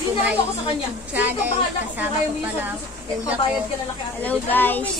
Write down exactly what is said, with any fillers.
Hinalo ako sa kanya. Channel, kasama ko pala. Hello guys.